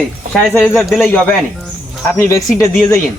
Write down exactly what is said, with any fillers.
সাড়ে চার হাজার দিলেই হবে না, আপনি ভ্যাকসিনটা দিয়ে যাইয়েন।